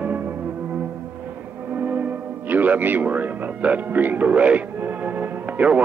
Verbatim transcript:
You let me worry about that, Green Beret. You're one